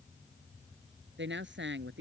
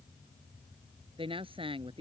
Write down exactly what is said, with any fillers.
They now sang with